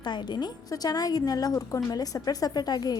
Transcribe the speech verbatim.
ಹಾಕ್ತಾ ಇದ್ದೀನಿ. ಸೊ ಚೆನ್ನಾಗಿ ಇದನ್ನೆಲ್ಲ ಹುರ್ಕೊಂಡ್ಮೇಲೆ ಸಪ್ರೇಟ್ ಸಪ್ರೇಟಾಗಿ